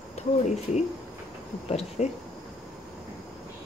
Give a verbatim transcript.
थोड़ी सी ऊपर से